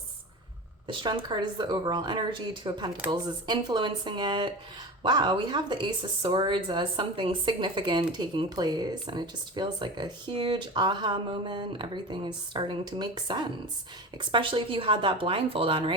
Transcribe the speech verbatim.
The Strength card is the overall energy. Two of Pentacles is influencing it. Wow, we have the Ace of Swords as something significant taking place, and it just feels like a huge aha moment. Everything is starting to make sense, especially if you had that blindfold on, right?